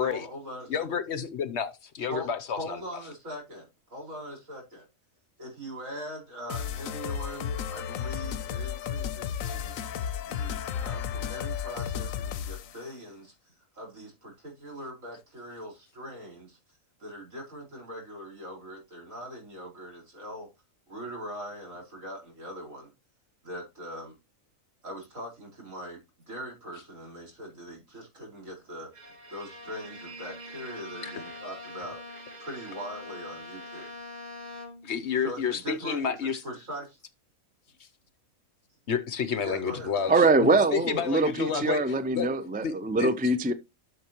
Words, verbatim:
Great. Hold on. Yogurt isn't good enough. Yogurt hold, by itself is not enough. Hold on a second. Hold on a second. If you add uh, inulin, I believe it increases the uh, fermenting process, and you get billions of these particular bacterial strains that are different than regular yogurt. They're not in yogurt. It's L. reuteri, and I've forgotten the other one. That um, I was talking to my dairy person, and they said that they just couldn't get the those strains of bacteria that are being talked about pretty widely on YouTube. You're so you're speaking my you're, you're speaking my yeah, language. All right. Well, little P T R. Let me know. Little P T R.